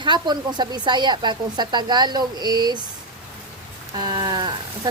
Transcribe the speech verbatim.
Hapon kung sa Bisaya pa, kung sa Tagalog is uh, sa